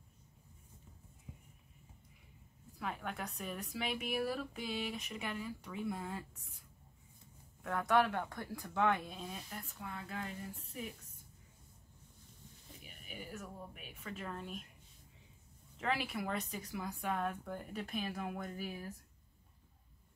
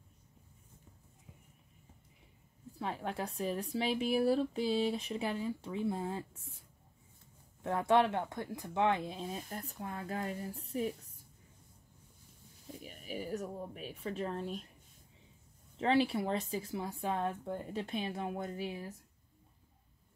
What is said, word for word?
This might, like I said, this may be a little big. I should have got it in three months. But I thought about putting Tobiah in it. That's why I got it in six. But yeah, it is a little big for Journey. Journey can wear six month size, but it depends on what it is.